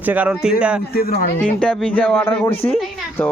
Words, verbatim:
কারণ তিনটা তিনটা পিৎজা অর্ডার করছি তো